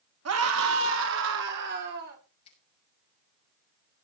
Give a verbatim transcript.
(no speech)